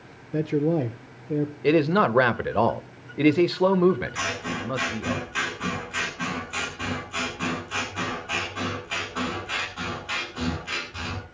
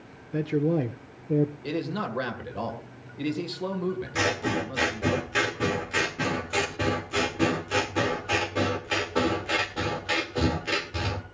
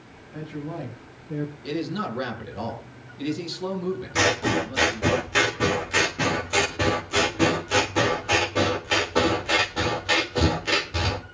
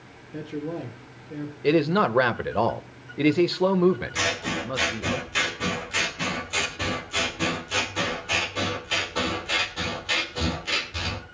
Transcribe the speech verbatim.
That's your life. They're... It is not rapid at all. It is a slow movement. It must be...